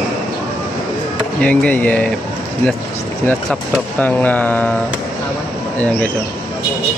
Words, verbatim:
Yan guys, eh, sinas sinasap-sap ng uh, ayan guys, oh.